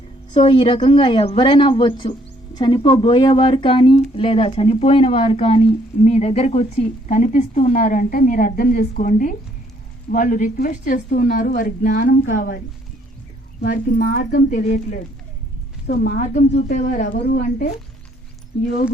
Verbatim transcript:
So ఈ రకంగా ఎవరైనా అవ్వచ్చు, చనిపోబోయేవారు కానీ లేదా చనిపోయిన వారు కానీ మీ దగ్గరకు వచ్చి కనిపిస్తూ ఉన్నారు అంటే మీరు అర్థం చేసుకోండి, వాళ్ళు రిక్వెస్ట్ చేస్తూ ఉన్నారు, వారి జ్ఞానం కావాలి, వారికి మార్గం తెలియట్లేదు. సో మార్గం చూపేవారు ఎవరు అంటే యోగు.